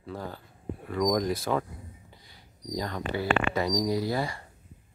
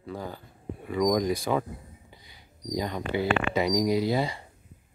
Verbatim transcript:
ना row or resort. यहाँ पे डाइनिंग एरिया है।